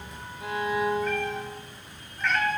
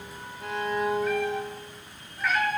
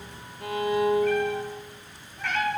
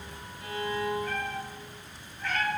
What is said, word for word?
(no speech)